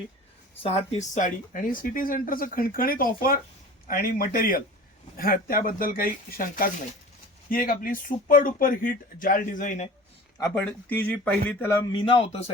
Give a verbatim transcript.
सहा तीस साडी आणि सिटी सेंटरचं खणखणीत ऑफर आणि मटेरियल त्याबद्दल काही शंकाच नाही. ही एक आपली सुपर डुपर हिट जाल डिझाईन आहे. आपण ती जी पहिली त्याला मीना होतं